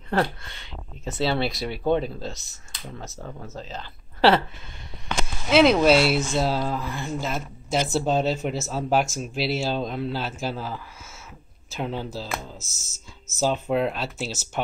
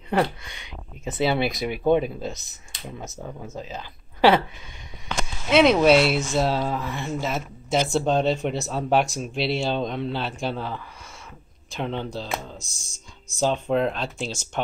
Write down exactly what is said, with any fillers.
You can see I'm actually recording this from my cell phone, so yeah. Anyways, uh, that that's about it for this unboxing video. I'm not gonna turn on the software. I think it's